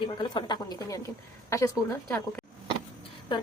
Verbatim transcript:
मग थोडं टाकून घेते मी आणखीन. असेच पूर्ण चार कोपरे. तर